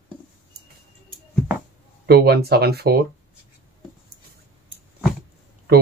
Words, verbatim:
two one seven four,